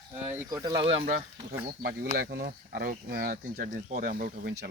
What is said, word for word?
এই কয়টা লাউ আমরা উঠাবো, বাকিগুলো এখনো আরো তিন চার দিন পরে আমরা উঠাবো ইনশাআল্লাহ।